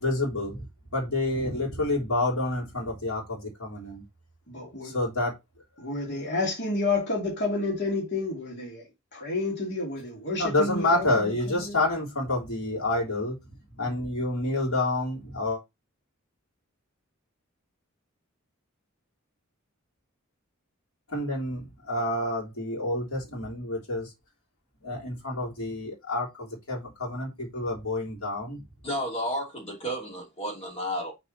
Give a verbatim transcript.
visible, but they literally bow down in front of the Ark of the Covenant. But were, so that were they asking the Ark of the Covenant anything? Were they praying to the? Were they worshiping? No, it doesn't matter. You just stand in front of the idol and you kneel down. Or and in uh, the Old Testament, which is uh, in front of the Ark of the Covenant, people were bowing down. No, the Ark of the Covenant wasn't an idol.